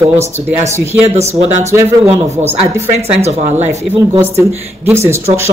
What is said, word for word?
for us today as you hear this word, and to every one of us at different times of our life. Even God still gives instruction